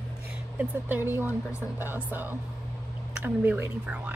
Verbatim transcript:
It's at thirty-one percent though, so I'm gonna be waiting for a while.